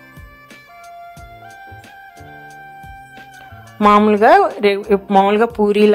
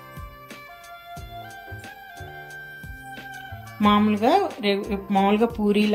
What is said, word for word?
మామూలుగా మామూలుగా పూరీలు